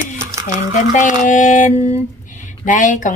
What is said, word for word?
Tên tên tên đây còn